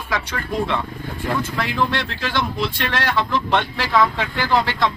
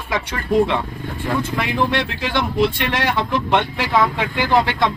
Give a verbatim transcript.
fluctuate होगा कुछ महीनों में, बिकॉज हम होलसेल है, हम लोग बल्क में काम करते हैं, तो हमें